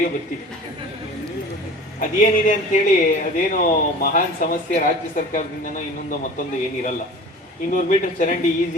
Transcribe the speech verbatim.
ಗೊತ್ತಿಲ್ಲ ಅದೇನಿದೆ ಅಂತೇಳಿ. ಅದೇನೋ ಮಹಾನ್ ಸಮಸ್ಯೆ ರಾಜ್ಯ ಸರ್ಕಾರದಿಂದನೋ ಇನ್ನೊಂದು ಮತ್ತೊಂದು ಏನಿರಲ್ಲ. ಇನ್ನೂರು ಮೀಟರ್ ಚರಂಡಿ ಈಸಿ